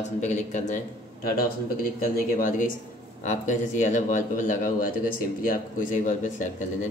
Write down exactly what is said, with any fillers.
Option पे click करना है। थर्ड ऑप्शन पे क्लिक करने के बाद गाइस आपका जैसे ये वाला वॉलपेपर लगा हुआ है तो गाइस सिंपली आपको कोई सा भी वॉलपेपर सेलेक्ट कर लेना है।